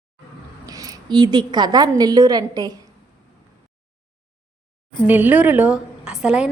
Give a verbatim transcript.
ఇది కదా నెల్లూరు అంటే. నెల్లూరులో అసలైన